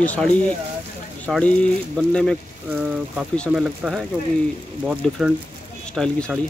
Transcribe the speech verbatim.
ये साड़ी साड़ी बनने में काफ़ी समय लगता है क्योंकि बहुत डिफरेंट स्टाइल की साड़ी है।